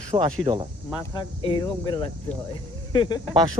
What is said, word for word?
একশো আশি ডলার মাথা এইরকম করে রাখতে হয়। পাঁচশো